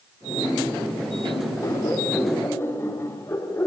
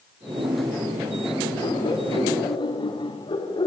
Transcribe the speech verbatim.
(no speech)